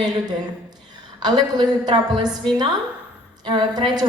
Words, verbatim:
людини. Але коли трапилась війна, третього